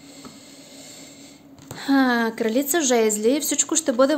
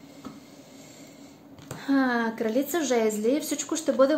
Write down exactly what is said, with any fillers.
А, кралица жезли, всичко ще бъде